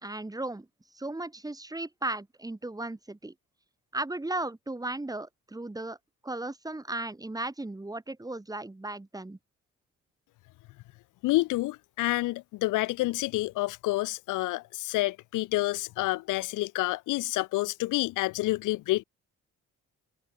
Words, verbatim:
And Rome, so much history packed into one city. I would love to wander through the Colosseum and imagine what it was like back then. Me too, and the Vatican City, of course, uh, Saint Peter's uh, Basilica is supposed to be absolutely breathtaking.